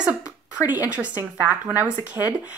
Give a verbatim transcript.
Here's a pretty interesting fact. When I was a kid,